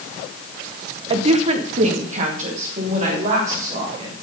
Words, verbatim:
A different thing counters from when I last saw him.